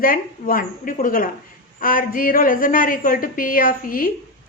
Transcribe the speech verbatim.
then one இப்படி கொடுக்கலாம். or zero less than or equal to P of E